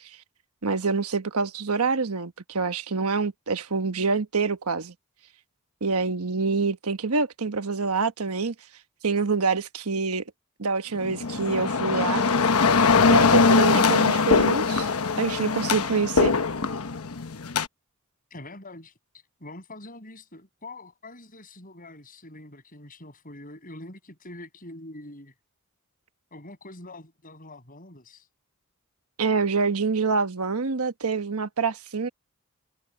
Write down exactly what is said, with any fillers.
Mas eu não sei por causa dos horários, né? Porque eu acho que não é um, é tipo um dia inteiro quase. E aí tem que ver o que tem pra fazer lá também. Tem os lugares que da última vez que eu fui lá, tem coisas diferentes. A gente não conseguiu conhecer. É verdade. Vamos fazer uma lista. Qual- quais desses lugares você lembra que a gente não foi? Eu, eu lembro que teve aquele. Alguma coisa da- das lavandas. É, o Jardim de Lavanda teve uma pracinha